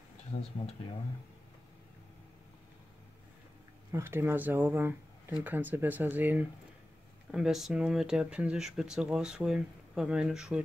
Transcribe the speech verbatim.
Das ist Material. Mach den mal sauber, dann kannst du besser sehen. Am besten nur mit der Pinselspitze rausholen, weil meine Schuld